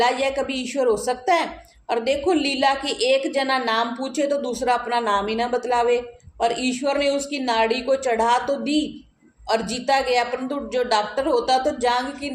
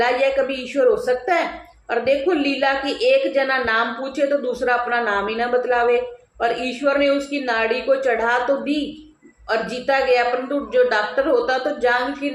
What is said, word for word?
यह कभी ईश्वर हो सकता है? और देखो लीला की एक जना नाम पूछे तो दूसरा अपना नाम ही ना बतलावे, और ईश्वर ने उसकी नाड़ी को चढ़ा तो दी और जीता गया, परंतु जो डॉक्टर होता तो जांग की